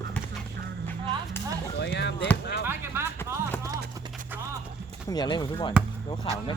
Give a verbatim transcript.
สวยงามเดฟครับผมอยากเล่นเหมือนฟุตบอลแล้วข่าวไม่